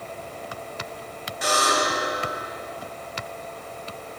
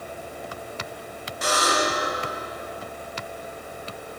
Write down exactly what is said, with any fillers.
(no speech)